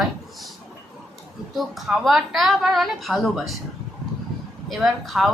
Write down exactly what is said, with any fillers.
তো খাওয়াটা আমার মানে ভালোবাসা। এবার খাওয়া